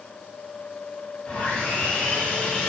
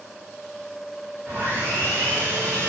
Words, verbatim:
(no speech)